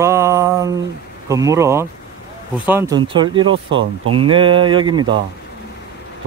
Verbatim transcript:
부산 건물은 부산전철 일 호선 동래역입니다.